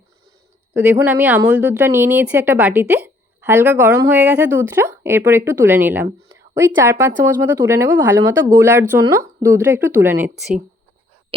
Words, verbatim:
তো দেখুন আমি আমুল দুধটা নিয়ে নিয়েছি একটা বাটিতে, হালকা গরম হয়ে গেছে দুধটা, এরপর একটু তুলে নিলাম। ওই চার পাঁচ চামচ মতো তুলে নেব, ভালো মতো গোলার জন্য দুধটা একটু তুলে নিচ্ছি।